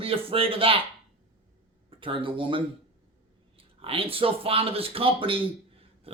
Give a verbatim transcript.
be afraid of that, returned the woman. I ain't so fond of his company that